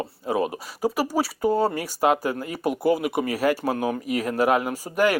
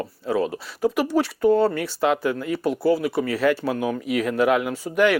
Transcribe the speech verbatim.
роду. Тобто будь-хто міг стати і полковником, і гетьманом, і генеральним суддею.